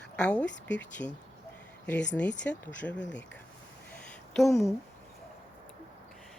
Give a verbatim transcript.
А ось півтінь. Різниця дуже велика. Тому